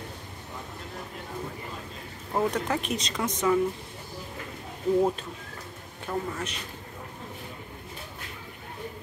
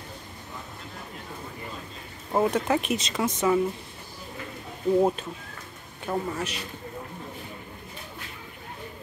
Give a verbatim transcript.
A outra tá aqui descansando. O outro, que é o macho.